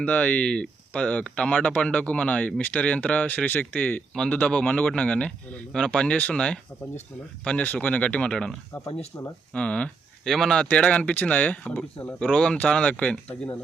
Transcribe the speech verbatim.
కింద ఈ టమాటా పంటకు మన మిస్టర్ యంత్ర శ్రీశక్తి మందు దెబ్బ మందు కొట్టినాం కానీ ఏమైనా పని చేస్తున్నాయి? పని చేస్తున్నా. కొంచెం గట్టి మాట్లాడాను. పని చేస్తున్నా. ఏమన్నా తేడా కనిపించిందా? రోగం చాలా తక్కువైంది.